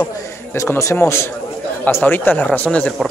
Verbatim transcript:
Desconocemos hasta ahorita las razones del por